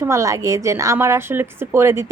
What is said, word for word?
সময় লাগে যে আমার আসলে কিছু করে দিতে